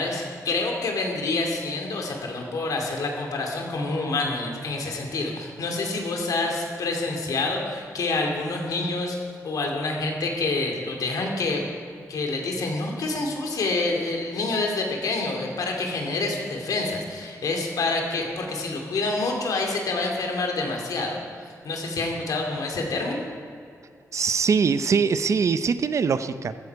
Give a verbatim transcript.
Creo que vendría siendo, o sea, perdón por hacer la comparación, como un humano en ese sentido. No sé si vos has presenciado que algunos niños o alguna gente que los dejan que, que les dicen no que se ensucie el niño desde pequeño, es para que genere sus defensas, es para que, porque si lo cuidan mucho ahí se te va a enfermar demasiado. No sé si has escuchado como ese término. Sí, sí, sí, sí tiene lógica.